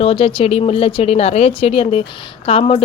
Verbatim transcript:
ரோஜா செடி, முல்லை செடி, நிறைய செடி அந்த காம்பவுண்டு